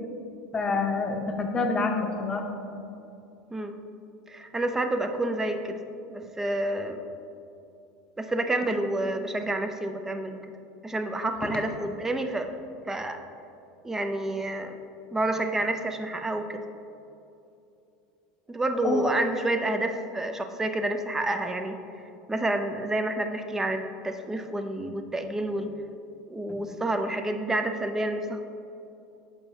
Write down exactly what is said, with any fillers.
فدخلتها بالعافية بصراحة. إمم. أنا ساعات بابقى أكون زيِّك كده، بس بس باكمّل وباشجّع نفسي وباكمّل وكده، عشان بابقى حاطة الهدف قدّامي ف ف يعني باقعد أشجّع نفسي عشان أحققه وكده. كنت برضه آه. عندي شوية أهداف شخصية كده نفسي أحققها، يعني مثلًا زي ما إحنا بنحكي عن التسويف وال والتأجيل وال والسهر والحاجات دي، دي عادات سلبية أنا نفسي